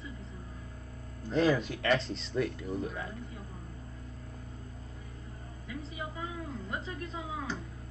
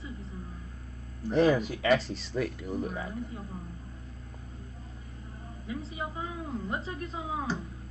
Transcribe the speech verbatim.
Damn, she actually slick, dude. Look like. Let me see your phone. What took you so long?